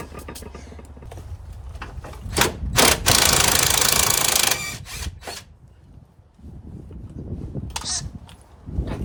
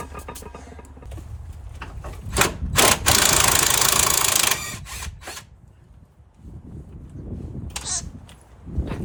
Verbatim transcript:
(no speech)